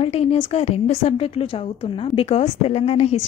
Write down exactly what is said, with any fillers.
సైమల్టేనియస్గా రెండు సబ్జెక్టులు చదువుతున్నా బికాస్ తెలంగాణ హిస్టరీ